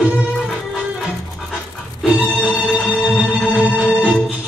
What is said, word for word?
(no speech)